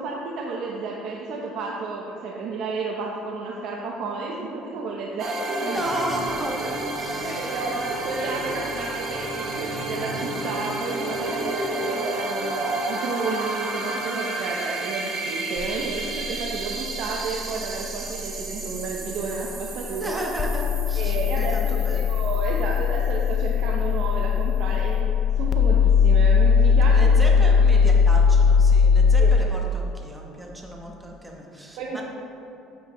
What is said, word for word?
Partita con le zeppe, di solito parto perché sai prendi l'aereo, parto con una scarpa comoda, io son partita con le zeppe. No! Della città, i droni, infatti le ho buttate, poi dall'aeroporto mi metti dentro un bel bidone nella spazzatura e adesso devo, esatto, adesso le sto cercando nuove da comprare e sono comodissime, mi piace. Le zeppe mi piacciono, sì, le zeppe le porto anch'io, mi piacciono molto anche a me. Poi ma...